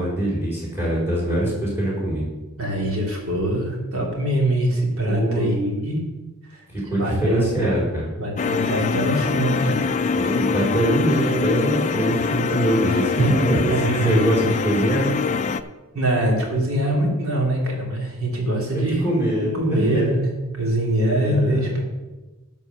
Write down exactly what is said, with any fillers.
Uma delícia, cara, das melhores coisas que eu já comi. Aí já ficou top mesmo, hein, esse prato Pô, aí. ficou Bateu até, diferenciado, cara. bateu até aquela fome. Tá até até uma fome de comer isso. Você gosta de cozinhar? Não, de cozinhar muito não, né, cara? Mas a gente gosta É de de comer, né? comer, né? Cozinhar, é, tipo,